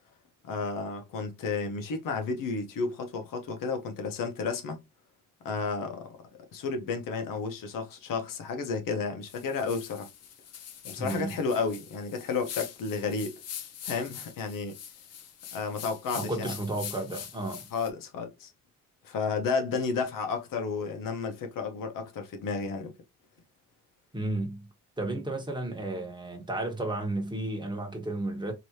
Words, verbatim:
آه كنت مشيت مع فيديو يوتيوب خطوة بخطوة كده، وكنت رسمت رسمة آه صورة بنت باين أو وش شخص شخص حاجة زي كده يعني، مش فاكرها أوي بصراحة. وبصراحة كانت مم. حلوة أوي يعني، كانت حلوة بشكل غريب. فاهم يعني. آه ما ما توقعتش كنتش يعني. متوقع ده اه. خالص خالص. فده اداني دفعة أكتر ونمى الفكرة أكبر أكتر في دماغي يعني وكده. امم طب انت مثلا آه، انت عارف طبعا ان في انواع كتير من الرسم